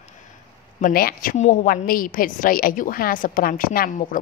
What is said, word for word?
mình nè muaวันนี้เพจใส่อายุห้าสิบสามឆ្នាំ một